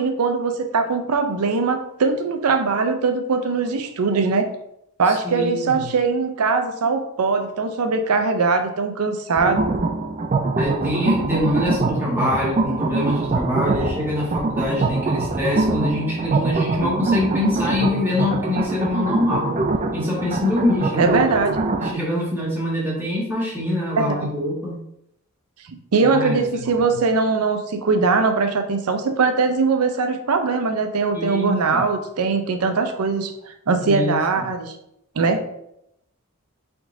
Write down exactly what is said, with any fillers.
quando você está com problema, tanto no trabalho, tanto quanto nos estudos, né? Eu acho que a gente só Sim. chega em casa, só pode, tão sobrecarregado, tão cansado. É, tem demandas do trabalho, com problemas do trabalho, chega na faculdade, tem aquele estresse, quando a gente chega aqui, a gente mal consegue pensar em viver no, que nem ser humano normal. A gente só pensa em dormir. É verdade. Chegando no final de semana ainda tem faxina, lava roupa. E eu acredito que se você não, não se cuidar, não prestar atenção, você pode até desenvolver sérios problemas, né? Tem, o- tem o burnout, tem, tem tantas coisas, ansiedades, né?